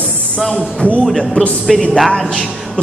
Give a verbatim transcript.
cura, prosperidade.